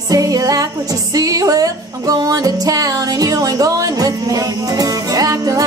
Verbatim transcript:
Say you like what you see, well, I'm going to town and you ain't going with me. You're acting like